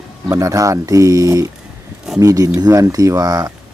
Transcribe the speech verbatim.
บรรณาท่านที่มีดินเฮือนที่ว่า